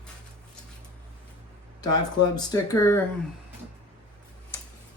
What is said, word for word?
Dive Club sticker.